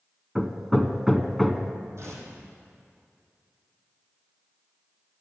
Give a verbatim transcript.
(no speech)